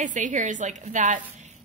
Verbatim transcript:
I say here is like that